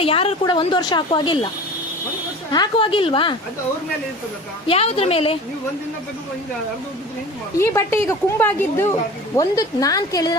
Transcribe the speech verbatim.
ಯಾರು ಕೂಡ ಒಂದು ವರ್ಷ ಹಾಕುವಾಗಿಲ್ಲ ಹಾಕುವಾಗಿಲ್ವಾ? ಯಾವುದ್ರ ಮೇಲೆ? ಈ ಬಟ್ಟೆ ಈಗ ಕುಂಬಾಗಿದ್ದು ಒಂದು ನಾನು ಕೇಳಿದ್ರೆ